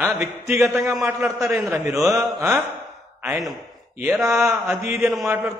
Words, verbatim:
వ్యక్తిగతంగా మాట్లాడతారేంద్రా మీరు? ఆయన ఏరా అది ఇది అని మాట్లాడుతున్నారు.